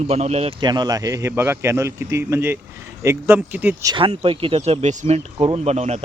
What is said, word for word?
बनवलेलं कॅनॉल आहे. हे बघा कॅनॉल किती म्हणजे एकदम किती छानपैकी त्याचं बेसमेंट करून बनवण्यात